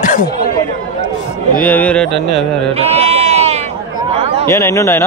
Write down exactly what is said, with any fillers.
ఇవి అవి రేట్ అన్నీ అవే రేట్ ఏనా ఎన్ని ఉన్నాయి